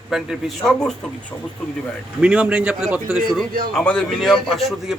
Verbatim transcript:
প্যান্টের পিস সমস্ত কিছু সমস্ত কিছু ভ্যারাইটি। মিনিমাম রেঞ্জ আপনাদের কত থেকে শুরু? আমাদের মিনিমাম পাঁচশো থেকে